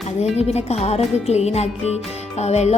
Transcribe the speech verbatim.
അത് കഴിഞ്ഞ് പിന്നെ കാറൊക്കെ ക്ലീനാക്കി വെള്ളം